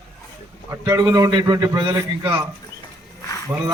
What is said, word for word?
అట్టడుగున ఉండేటువంటి ప్రజలకు ఇంకా మన